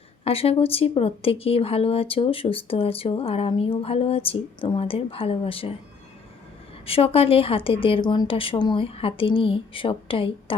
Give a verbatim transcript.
আশা করছি প্রত্যেকেই ভালো আছো, সুস্থ আছো, আর আমিও ভালো আছি তোমাদের ভালোবাসায়। সকালে হাতে দেড় ঘন্টা সময় হাতে নিয়ে সবটাই